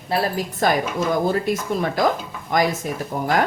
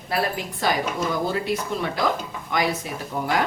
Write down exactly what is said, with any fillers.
நல்லா மிக்ஸ் ஆயிடும். ஒரு ஒரு டீஸ்பூன் மட்டும் ஆயில் சேர்த்துக்கோங்க.